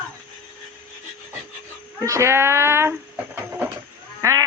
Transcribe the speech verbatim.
Kisha. Ah.